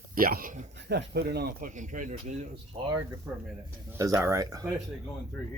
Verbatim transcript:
Yeah. I put it on fucking trailers. It was hard to permit it, you know? Is that right? Especially going through here.